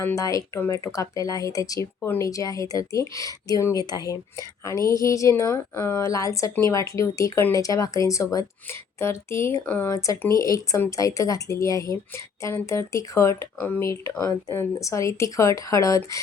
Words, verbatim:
कांदा एक टोमॅटो कापलेला आहे त्याची फोडणी जी आहे तर ती देऊन घेत आहे। आणि ही जी ना लाल चटणी वाटली होती कणण्याच्या भाकरींसोबत तर ती चटणी एक चमचा इथं घातलेली आहे। त्यानंतर तिखट मीठ सॉरी तिखट हळद